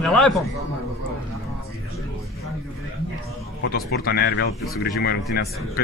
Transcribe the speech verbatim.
Nelaipom. Po to spurto, ne, ir vėl sugrįžimo į rungtynės.